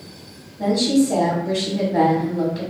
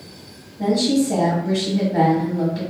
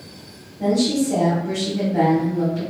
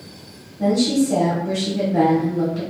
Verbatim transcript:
Then she sat where she had been and looked at